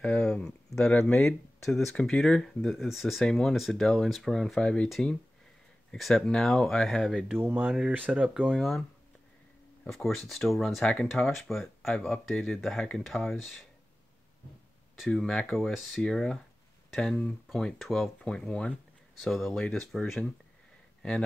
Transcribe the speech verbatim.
um, that I've made to this computer. It's the same one. It's a Dell Inspiron five eighteen, except now I have a dual monitor setup going on. Of course, it still runs Hackintosh, but I've updated the Hackintosh to macOS Sierra ten point twelve point one, so the latest version. And